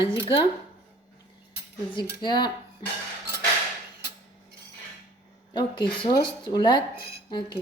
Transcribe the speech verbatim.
እዚህ ጋር እዚህ ጋር ኦኬ ሶስት ሁለት ኦኬ